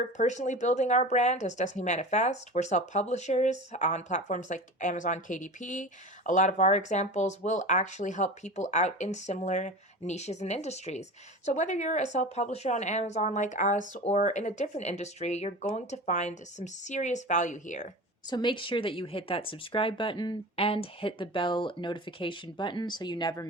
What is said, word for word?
personally building our brand as Destiny Manifest. We're self-publishers on platforms like Amazon K D P. A lot of our examples will actually help people out in similar niches and industries. So whether you're a self-publisher on Amazon like us or in a different industry, you're going to find some serious value here. So make sure that you hit that subscribe button and hit the bell notification button so you never